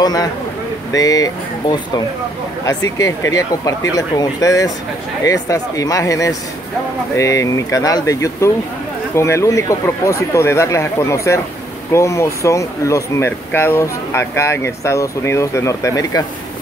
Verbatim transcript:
zona de Boston. Así que quería compartirles con ustedes estas imágenes en mi canal de YouTube con el único propósito de darles a conocer cómo son los mercados acá en Estados Unidos de Norteamérica